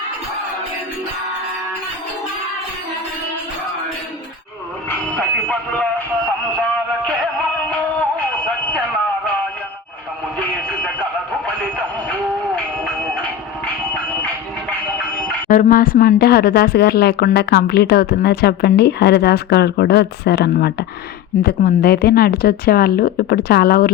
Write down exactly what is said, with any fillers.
సతిపతుల సంసార క్షేమము సత్యనారాయణ వ్రతము చేసిద కలదు ఫలితంబు. ధనుర్మాసం అంటే హరిదాస్ గారు లేకుండా కంప్లీట్ అవుతుందా చెప్పండి. హరిదాస్ గారు కూడా వచ్చేసారనమాట. ఇంతకు ముందైతే నడిచి వచ్చేవాళ్ళు, ఇప్పుడు చాలా ఊర్లు